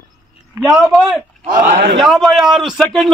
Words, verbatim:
యాభై యాభై ఆరు సెకండ్లు